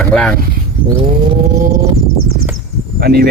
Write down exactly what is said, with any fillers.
ข้างล่างโอ้อันนี้